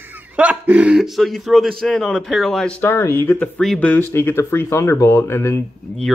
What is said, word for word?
So you throw this in on a paralyzed Starmie, you get the free boost, and you get the free Thunderbolt, and then you're